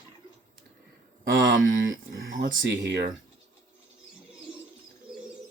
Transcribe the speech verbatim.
Um, let's see here.